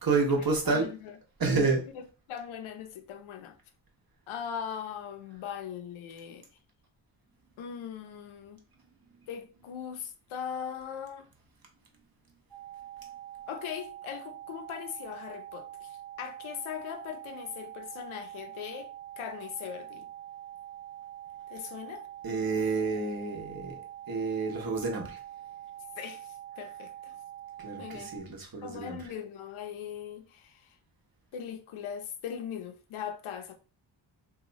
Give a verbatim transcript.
Código postal. Tan buena, no estoy tan buena. Ah, vale. Mm, ¿te gusta? Ok, algo como parecido a Harry Potter. ¿A qué saga pertenece el personaje de Katniss Everdeen? ¿Te suena? Eh, eh, los Juegos de Hambre. Sí, perfecto. Claro Muy que bien. sí, los Juegos Vamos del al Hambre. ritmo, hay películas del mismo, de adaptadas a